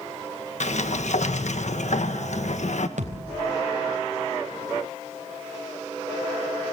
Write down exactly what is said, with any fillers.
(no speech)